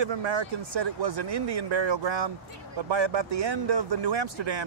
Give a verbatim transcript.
Americans said it was an Indian burial ground, but by about the end of the New Amsterdam